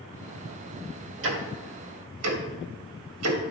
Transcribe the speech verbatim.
(no speech)